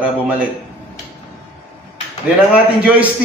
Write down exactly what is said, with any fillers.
para bumalik. Then ang ating joystick.